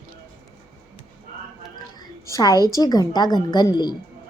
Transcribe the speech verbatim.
शाळेची घंटा घणघणली.